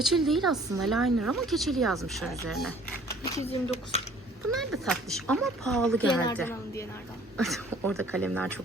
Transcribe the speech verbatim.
Keçeli değil aslında, liner ama keçeli yazmışlar üzerine. iki yüz yirmi dokuz. Bunlar da tatlış ama pahalı geldi. Diğerlerden alın, diğerlerden. Orada kalemler çok